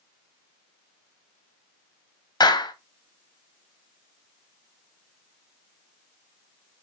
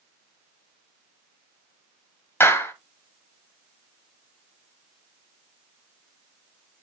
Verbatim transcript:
(no speech)